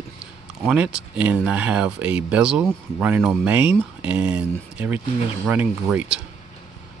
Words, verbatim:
on it, and I have a bezel running on MAME, and everything is running great.